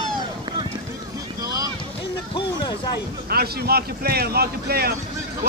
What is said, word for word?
In the corners, eh? Actually, mark your player, mark your player.